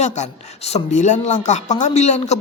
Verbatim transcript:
sembilan langkah pengambilan keputusan